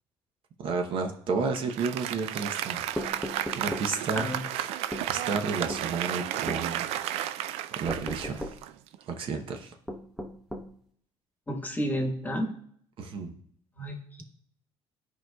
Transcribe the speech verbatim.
A ver, no, te voy a decir, yo creo que ya con esta, aquí está, está relacionado con la religión occidental. Occidental. Uh-huh. Ay,